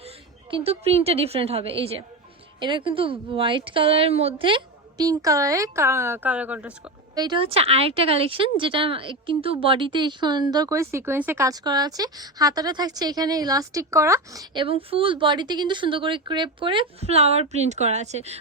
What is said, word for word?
কিন্তু প্রিন্টটা ডিফারেন্ট হবে। এই যে এটা কিন্তু হোয়াইট কালারের মধ্যে পিঙ্ক কালারের কালার কন্ট্রাস্ট করা। এটা হচ্ছে আরেকটা কালেকশন যেটা কিন্তু বডিতে সুন্দর করে সিকোয়েন্সে কাজ করা আছে, হাতাটা থাকছে এখানে ইলাস্টিক করা এবং ফুল বডিতে কিন্তু সুন্দর করে ক্রেপ করে ফ্লাওয়ার প্রিন্ট করা আছে।